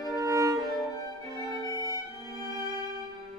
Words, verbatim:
(no speech)